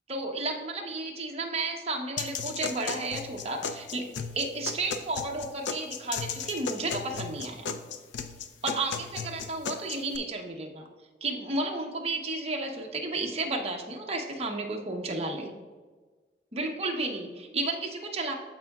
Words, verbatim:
तो लग मतलब ये चीज़ ना मैं सामने वाले को चाहे बड़ा है या छोटा इ एक स्ट्रेट फॉरवर्ड होकर के दिखा देती हूँ कि मुझे तो पसंद नहीं आया। और आगे से अगर ऐसा हुआ तो यही नेचर मिलेगा कि मतलब उनको भी ये चीज़ रियलाइज़ हो जाता है कि भई इसे बर्दाश्त नहीं होता इसके सामने कोई फ़ोन चला ले। बिल्कुल भी नहीं, इवन किसी को चला